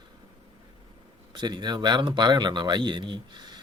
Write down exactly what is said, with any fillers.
ശരി, ഞാൻ വേറെ ഒന്നും പറയണല്ലോ, വയ്യ എനിക്ക്.